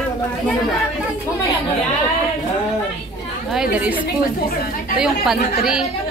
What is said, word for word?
Ay, there is food. Ito yung pantry.